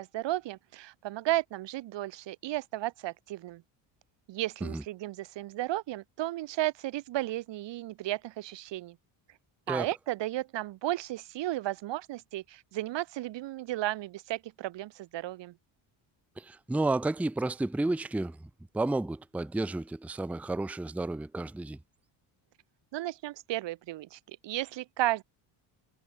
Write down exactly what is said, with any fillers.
Здоровье помогает нам жить дольше и оставаться активным. Если мы Мгм. следим за своим здоровьем, то уменьшается риск болезней и неприятных ощущений. А Так. это дает нам больше сил и возможностей заниматься любимыми делами без всяких проблем со здоровьем. Ну, а какие простые привычки помогут поддерживать это самое хорошее здоровье каждый день? Но начнем с первой привычки. Если каждый